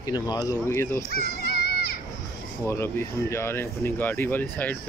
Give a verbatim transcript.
की नमाज हो गई है दोस्तों और अभी हम जा रहे हैं अपनी गाड़ी वाली साइड पे।